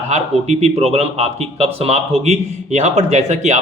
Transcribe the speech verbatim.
आधार OTP problem आपकी कब समाप्त होगी। यहाँ पर जैसा कि आप